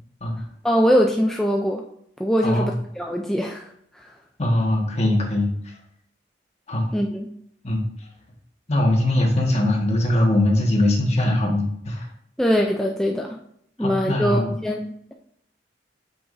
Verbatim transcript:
哦，我有听说过，不过就是不太哦，了解。哦，可以可以，好，嗯，嗯，那我们今天也分享了很多这个我们自己的兴趣爱好呢。对的，对的，那好，么就那先